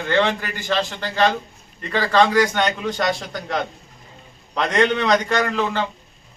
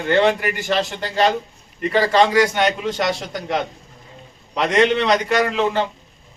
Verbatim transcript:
రేవంత్ రెడ్డి శాశ్వతం కాదు, ఇక్కడ కాంగ్రెస్ నాయకులు శాశ్వతం కాదు. పదేళ్ళు మేము అధికారంలో ఉన్నాం.